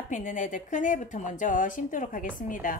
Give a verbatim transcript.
앞에 있는 애들 큰 애부터 먼저 심도록 하겠습니다.